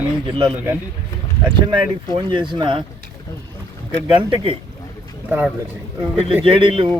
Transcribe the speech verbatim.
జిల్లాలో కానీ అచ్చెన్నాయుడికి ఫోన్ చేసిన ఒక గంటకి తర్వాత వీళ్ళు జేడీలు